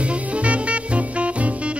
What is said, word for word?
(no speech)